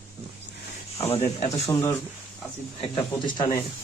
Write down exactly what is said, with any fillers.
আমাদের এত সুন্দর একটা প্রতিষ্ঠানে